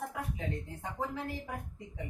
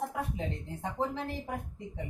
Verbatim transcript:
प्रश्न ले लेते हैं। सपोज मैंने ये प्रश्न टिक कर